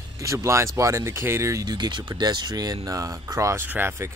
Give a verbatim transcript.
Get your blind spot indicator. You do get your pedestrian uh, cross traffic